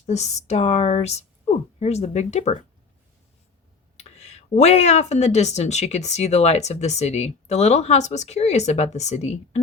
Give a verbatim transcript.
the stars. Ooh, here's the Big Dipper. Way off in the distance, she could see the lights of the city. The little house was curious about the city and